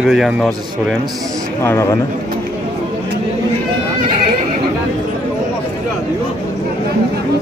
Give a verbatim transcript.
Yana hozir so'raymiz anig'ini.